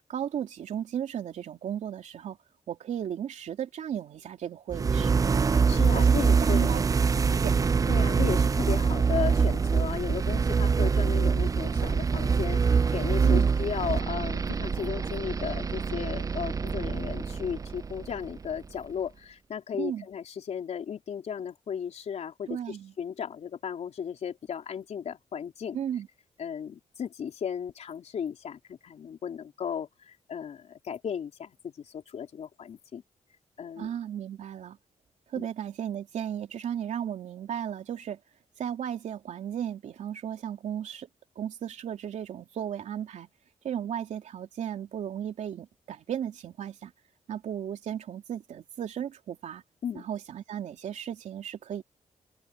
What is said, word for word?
高度集中精神的这种工作的时候，我可以临时的占用一下这个会议室，是把自己的会议室变对，这也是特别好的选择啊。有的公司它会专门有那种小的房间，给那些需要呃集中精力的这些呃工作人员去提供这样的一个角落。那可以看看事先的预定这样的会议室啊，或者去寻找这个办公室这些比较安静的环境。嗯嗯，自己先尝试一下，看看能不能够呃改变一下自己所处的这个环境。嗯啊，明白了，特别感谢你的建议，至少你让我明白了，就是在外界环境，比方说像公司公司设置这种座位安排，这种外界条件不容易被改变的情况下，那不如先从自己的自身出发，嗯、然后想想哪些事情是可以